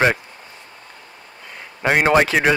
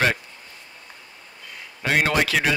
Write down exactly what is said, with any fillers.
Respect. Now you know why Kid doesn't